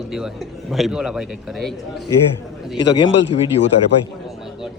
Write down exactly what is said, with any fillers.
દેવાય ભાઈ ઓલા ભાઈ કઈક કરે એ એ તો ગેમ્બલ થી વિડિયો ઉતારે ભાઈ. Oh my God